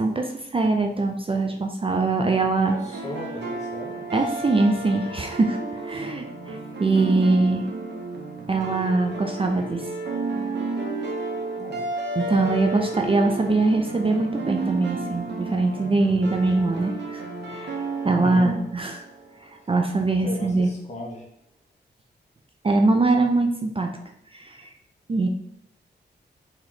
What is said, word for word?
Não precisa ser uma pessoa responsável. Ela... Pessoa responsável? É sim, é sim. E ela gostava disso. Então ela ia gostar. E ela sabia receber muito bem também, assim. Diferente de, da minha irmã, né? Ela, ela sabia receber. É, a mamãe era muito simpática. E